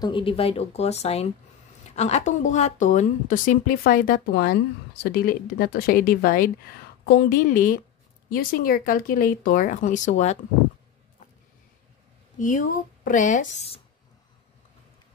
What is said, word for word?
atong i-divide og cosine. Ang atong buhaton, to simplify that one, so dili na to siya i-divide. Kung dili, using your calculator, akong isuwat, you press